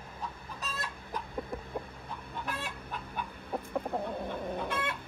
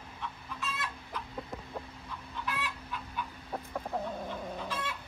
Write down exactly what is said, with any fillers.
(no speech)